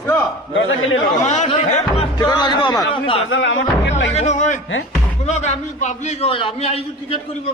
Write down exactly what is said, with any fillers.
দরজা কেলে লাগিব আমাক আমি পাব্লিক হয় আমি আইছো টিকেট কৰিব